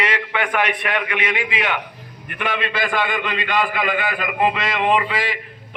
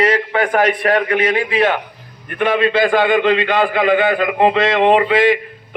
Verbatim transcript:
एक पैसा इस शहर के लिए नहीं दिया। जितना भी पैसा अगर कोई विकास का लगा है सड़कों पे और पे